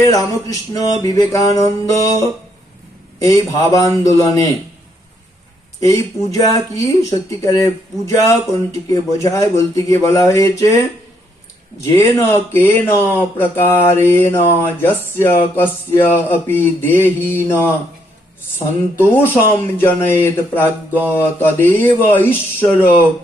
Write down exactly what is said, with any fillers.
রামকৃষ্ণ বিবেকানন্দ এই ভাব আন্দোলনে এই পূজা কি সত্যিকারের পূজা কোনটিকে বোঝায় বলতে গিয়ে বলা হয়েছে যেন কেন প্রকারেণ যস্য কস্য অপি দেহিন সন্তোষম জনয়েত প্রাজ্ঞ তদেব ঈশ্বর